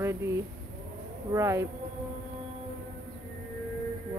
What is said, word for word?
already ripe.